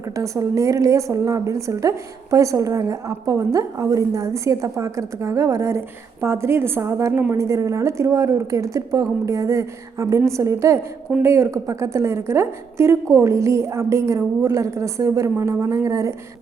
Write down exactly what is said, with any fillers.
கிட்ட சொல் நேரிலேயே சொல்லலாம் அப்படின்னு சொல்லிட்டு போய் சொல்கிறாங்க. அப்போ வந்து அவர் இந்த அதிசயத்தை பார்க்குறதுக்காக வராரு. பார்த்துட்டு இது சாதாரண மனிதர்களால் திருவாரூருக்கு எடுத்துகிட்டு போக முடியாது அப்படின்னு சொல்லிட்டு குண்டையூருக்கு பக்கத்தில் இருக்கிற திருக்கோளிலி அப்படிங்கிற ஊரில் இருக்கிற சிவபெருமானை வணங்குறாரு.